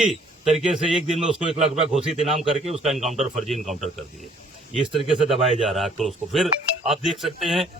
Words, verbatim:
तरीके से एक दिन में उसको एक लाख रुपया घोषित इनाम करके उसका इनकाउंटर फर्जी इनकाउंटर कर दिए। इस तरीके से दबाया जा रहा है। तो उसको फिर आप देख सकते हैं